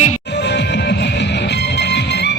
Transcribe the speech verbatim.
(no speech)